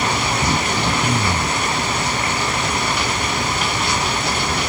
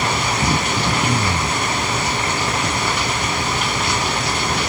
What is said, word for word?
(no speech)